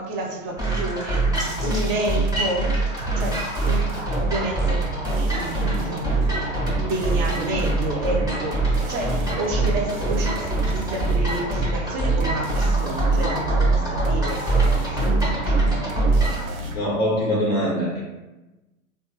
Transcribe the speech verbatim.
la situazione, un evento, cioè ovviamente delineato meglio, ecco, cioè o ci deve essere o ci deve essere delle identificazioni con una persona, cioè una cosa. No, ottima domanda.